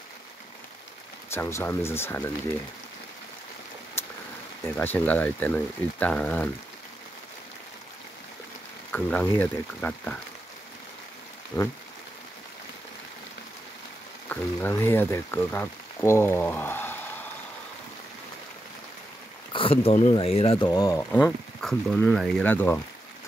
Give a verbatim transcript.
장수하면서 사는지 내가 생각할 때는 일단 건강해야 될 것 같다. 응? 건강해야 될 것 같고 큰 돈은 아니라도 어? 큰 돈은 아니라도